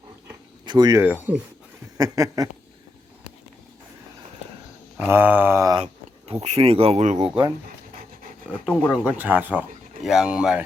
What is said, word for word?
졸려요. 아, 복순이가 몰고 간 동그란 건 자석, 양말,